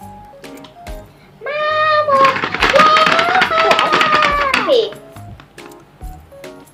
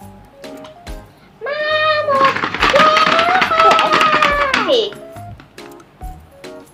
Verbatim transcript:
มาหมดแล้วค่ะ